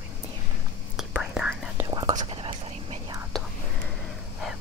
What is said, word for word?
quindi tipo eyeliner, cioè qualcosa che deve essere immediato. E